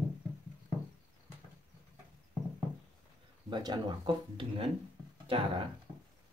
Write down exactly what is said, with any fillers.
bacaan wakaf dengan cara